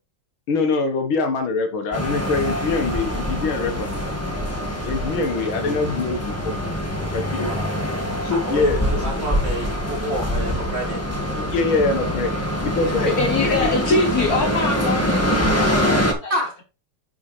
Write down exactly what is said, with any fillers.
No, no, Obi a man record. I didn't try it. Me and me, he didn't record. It's me and me. I didn't know who before. So yeah, yeah, yeah, no credit. Because and you and you all